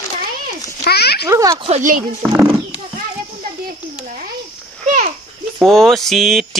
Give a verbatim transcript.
खोज्दै दिन्छ ओ सी